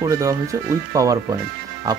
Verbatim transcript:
করে দেওয়া হয়েছে উইথ পাওয়ার পয়েন্ট।